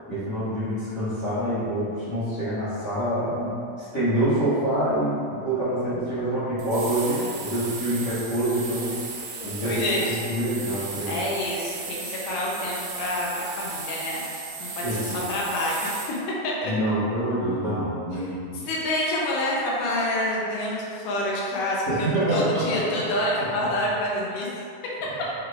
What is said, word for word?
E aí final do dia eu vou descansar e vou puxar um trem na sala, estender o sofá e colocar uma série assistir, fazer uma pipoca. Hoje eu assisti com a esposa, então a gente vai conseguir brincar. É isso, tem que separar o tempo pra, pra família, né? Não pode ser só trabalho. Não, pelo amor de Deus, não. Se bem que a mulher trabalha dentro, fora de casa, o tempo todo dia, toda hora que acorda, hora que vai dormir.